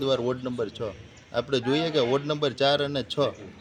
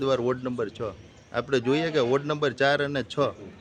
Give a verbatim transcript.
દ્વાર ward number છ આપણે જોઈએ કે વોર્ડ નંબર ચાર અને છ